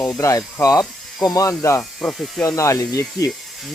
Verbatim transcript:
Drive Hub. Команда професіоналів, які